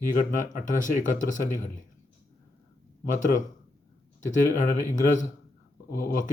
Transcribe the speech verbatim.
ही घटना अठराशे एकाहत्तर साली घडली. मात्र तिथे राहणारे इंग्रज वकील